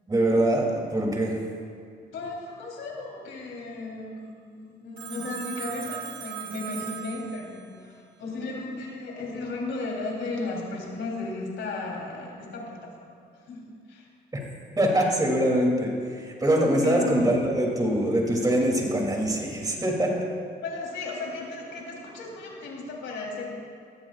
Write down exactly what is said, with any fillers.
¿De verdad? ¿Por qué? Pues no sé, como que, mm, o sea, en mi cabeza me, me imaginé, pero posiblemente es el rango de edad de las personas de esta, de esta plataforma. Seguramente. Pero bueno, me estabas Sí. contando de tu, de tu historia en el psicoanálisis. Bueno, sí, o sea, que te, que te escuchas muy optimista para ese.